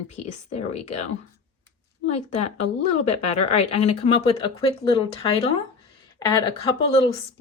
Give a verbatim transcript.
piece. There we go. Like that a little bit better. All right, I'm going to come up with a quick little title, add a couple little